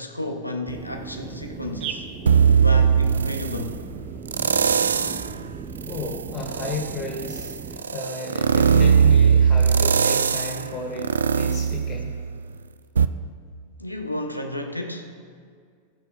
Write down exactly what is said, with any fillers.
scope and the action sequences were incredible. Oh, uh, high praise. Uh, definitely have to make time for it this weekend. You won't regret it.